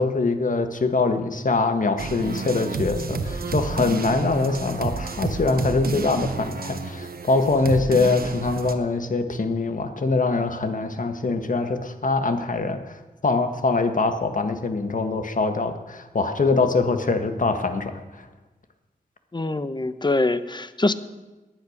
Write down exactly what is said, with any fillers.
都是一个居高临下、藐视一切的角色，就很难让人想到他居然才是最大的反派。包括那些陈塘关的那些平民嘛，真的让人很难相信，居然是他安排人放放了一把火，把那些民众都烧掉的。哇，这个到最后确实是大反转。嗯，对，就是